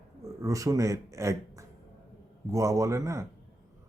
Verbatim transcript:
রসুনের এক গোয়া বলে না,